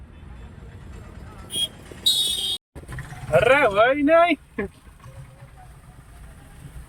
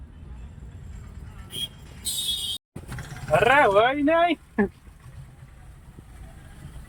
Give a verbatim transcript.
અરે હોય નહીં